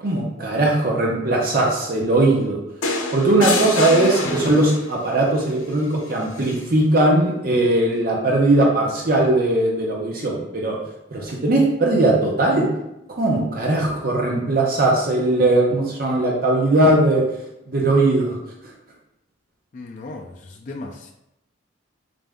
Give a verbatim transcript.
¿Cómo carajo reemplazás el oído? Porque una cosa es que son los aparatos electrónicos que amplifican eh, la pérdida parcial de, de la audición. Pero, pero si tenés pérdida total, ¿cómo carajo reemplazás el, ¿cómo se llama? La cavidad de, del oído? No, eso es demasiado.